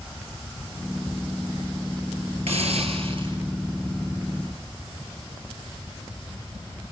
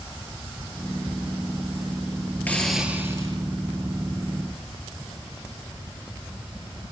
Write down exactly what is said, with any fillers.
(no speech)